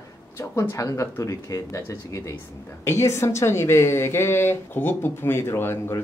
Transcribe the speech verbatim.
조금 작은 각도로 이렇게 낮아지게 되어 있습니다. 에이에스 삼천이백에 고급 부품이 들어간 걸